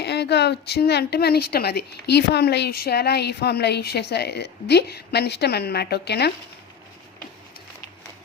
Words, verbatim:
వచ్చిందంటే మన ఇష్టం, అది ఈ ఫామ్లో యూజ్ చేయాలా ఈ ఫామ్లో యూజ్ చేసేది మన ఇష్టం అన్నమాట. ఓకేనా.